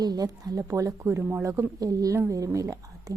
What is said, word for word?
നല്ലപോലെ കുരുമുളകും എല്ലാം വരുമില്ല. ആദ്യം